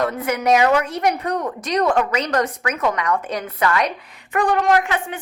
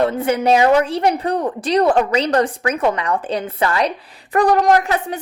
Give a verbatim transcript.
in there, or even do a rainbow sprinkle mouth inside for a little more customization.